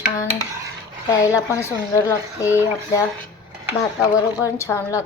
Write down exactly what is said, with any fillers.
छान, प्यायला पण सुंदर लागते, आपल्या भाताबरोबर पण छान लागते.